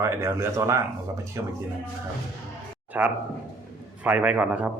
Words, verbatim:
เดี๋ยวเหลือตัวล่างเราก็ไปเชื่อมอีกทีนะครับชาร์จไฟไว้ก่อนนะครับ